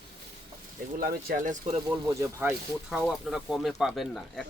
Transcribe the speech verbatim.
এগুলো আমি চ্যালেঞ্জ করে বলবো যে ভাই কোথাও আপনারা কমে পাবেন না। এক